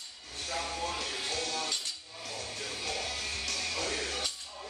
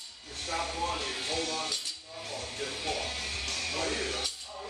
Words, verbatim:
You stop one and you hold on to the stop off, you get a ball. Oh, yeah.